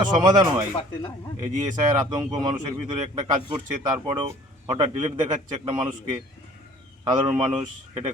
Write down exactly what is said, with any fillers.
সমাধান হয়। এই যে এসআইআর আতঙ্ক মানুষের ভিতরে একটা কাজ করছে, তারপরেও হঠাৎ ডিলেট দেখাচ্ছে একটা মানুষকে, সাধারণ মানুষ খেটে